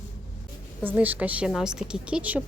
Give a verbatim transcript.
Знижка ще на ось такий кетчуп.